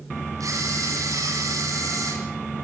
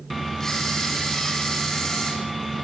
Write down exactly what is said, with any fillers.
(no speech)